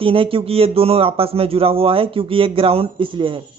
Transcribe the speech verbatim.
तीन है क्योंकि ये दोनों आपस में जुड़ा हुआ है, क्योंकि ये ग्राउंड इसलिए है।